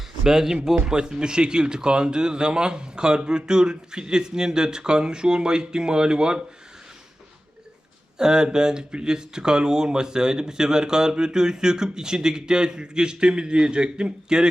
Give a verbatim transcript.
Benzin pompası bu şekilde tıkandığı zaman karbüratör filtresinin de tıkanmış olma ihtimali var. Eğer benzin filtresi tıkalı olmasaydı bu sefer karbüratörü söküp içindeki ters süzgeci temizleyecektim. Gerek